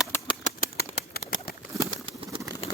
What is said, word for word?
(no speech)